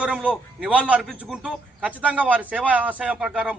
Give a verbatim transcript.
నివాళులు అర్పించుకుంటూ ఖచ్చితంగా వారి సేవా ఆశయ ప్రకారం